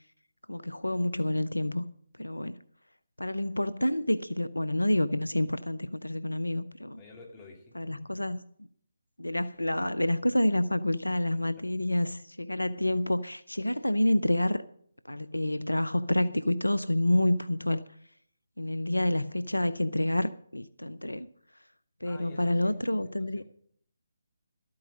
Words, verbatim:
Como que juego mucho con el tiempo, pero bueno. Para lo importante que lo... Bueno, no digo que no sea importante juntarse con amigos, pero No, ya lo, lo para dijiste. las cosas de la, la- de las cosas de la facultad, las materias, llegar a tiempo, llegar también a entregar par- eh, trabajos prácticos y todo, soy muy puntual. En el día de la fecha hay que entregar, listo, entrego. Ah, y Pero eso para lo sí, otro eso tendría, sí.